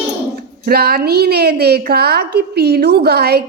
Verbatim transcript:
रानी ने देखा कि पीलू गाय